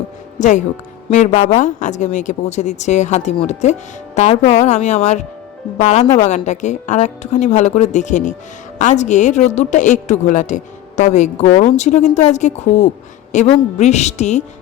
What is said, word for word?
যাই হোক, মেয়ের বাবা আজকে মেয়েকে পৌঁছে দিচ্ছে হাতিমোড়েতে। তারপর আমি আমার বারান্দা বাগানটাকে আর একটুখানি ভালো করে দেখে নিই। আজকে রোদ্দুরটা একটু ঘোলাটে, তবে গরম ছিল কিন্তু আজকে খুব, এবং বৃষ্টি